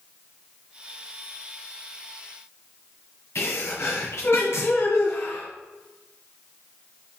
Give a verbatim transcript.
Clinton!